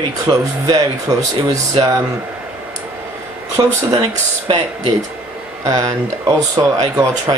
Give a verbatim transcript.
Very close, very close. It was um, closer than expected, and also I gotta try